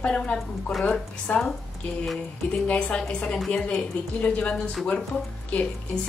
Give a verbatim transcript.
Para una, un corredor pesado que, que tenga esa, esa cantidad de, de kilos llevando en su cuerpo, que en